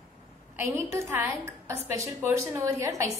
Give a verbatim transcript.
I need to thank a special person over here, Paisa.